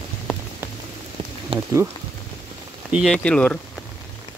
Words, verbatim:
Aduh, piye iki lur?